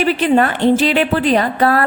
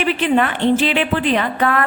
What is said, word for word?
ലഭിക്കുന്ന ഇന്ത്യയുടെ പുതിയ കാല